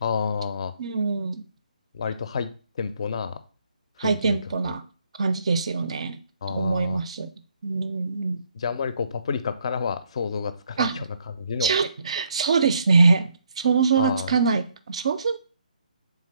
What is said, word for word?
ああ、うん。割とハイテンポな雰囲気ハイテンポの曲。な感じですよね、と思いああ、ます。うん。じゃああんまりこうパプリカからは想像がつかないあ、ような感じの。ちょそうですね。想像がつああ、かない。想像